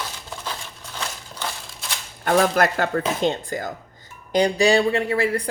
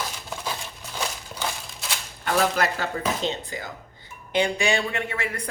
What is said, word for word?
I love black pepper if you can't tell. And then we're going to get ready to